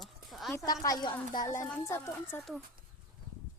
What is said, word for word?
Kita kayo ang dalan. Unsa to, unsa to?